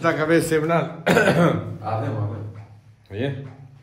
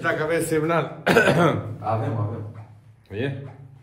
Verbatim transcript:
Esta cabeça semanal. Ah, mesmo, ah, mesmo. Oye.